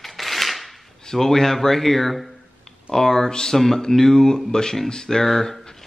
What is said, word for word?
So what we have right here are some new bushings. They're